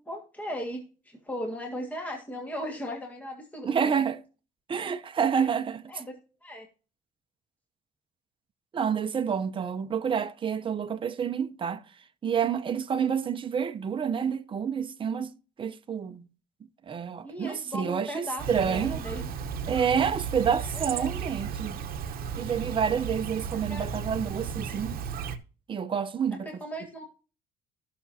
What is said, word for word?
Ok. Tipo, não é dois reais, senão miojo, mas também não é absurdo. É, dois, é. Não, deve ser bom, então eu vou procurar, porque eu tô louca pra experimentar. E é, uma- eles comem bastante verdura, né? Legumes. Tem umas que é tipo. É, E não eles sei, eu botam uns acho pedaços, né? estranho. Deles. É, uns pedação, gente. Eu já vi várias vezes eles comendo batata doce, assim. E eu gosto muito É de porque batata como eles doce. não